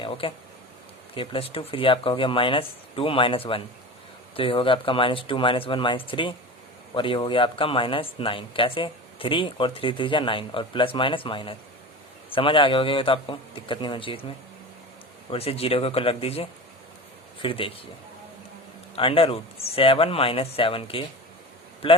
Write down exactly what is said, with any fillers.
Okay, के plus two, फिर ये आपका हो गया माइनस टू माइनस वन, तो ये हो गया आपका minus two minus one minus three, और ये हो गया आपका माइनस नाइन। कैसे? थ्री और थ्री थ्री जा नाइन, और प्लस माइनस माइनस। समझ आ गया होगा, तो आपको दिक्कत नहीं होनी चाहिए इसमें। और इसे जीरो के ऊपर रख दीजिए। फिर देखिए under root seven minus seven के